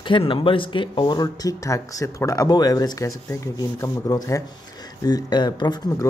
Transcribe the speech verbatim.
खैर नंबर इसके ओवरऑल ठीक ठाक से थोड़ा अबव एवरेज कह सकते हैं, क्योंकि इनकम में ग्रोथ है, प्रॉफिट में ग्रोथ